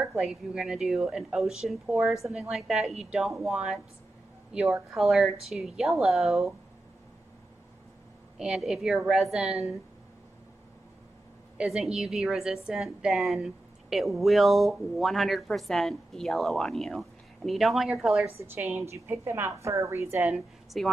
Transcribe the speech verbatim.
like if you're going to do an ocean pour or something like that, you don't want your color to yellow. And if your resin isn't U V resistant, then it will one hundred percent yellow on you. And you don't want your colors to change. You pick them out for a reason. So you want